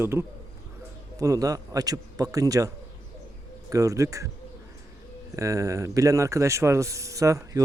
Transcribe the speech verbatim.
Bunu da açıp bakınca gördük. Ee, bilen arkadaş varsa